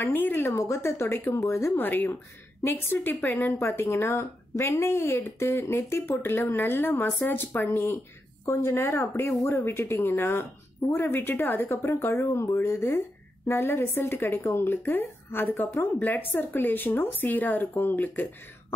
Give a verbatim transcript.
தண்ணீரில் முகத்தை துடைக்கும் பொழுது மறையும். நெக்ஸ்ட் டிப் என்னன்னு பாத்தீங்கன்னா, வெண்ணெயை எடுத்து நெத்தி பொட்டுல நல்லா மசாஜ் பண்ணி கொஞ்ச நேரம் அப்படியே ஊற விட்டுட்டீங்கன்னா, ஊற விட்டுட்டு அதுக்கப்புறம் கழுவும் பொழுது நல்ல ரிசல்ட் கிடைக்கும் உங்களுக்கு. அதுக்கப்புறம் பிளட் சர்க்குலேஷனும் சீரா இருக்கும் உங்களுக்கு.